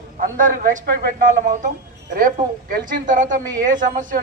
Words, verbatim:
అందరు రెస్పెక్ట్ పెట్టిన వాళ్ళం అవుతాం. రేపు గెలిచిన తర్వాత మీ ఏ సమస్య